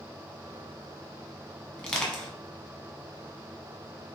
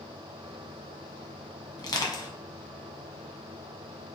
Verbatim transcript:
(no speech)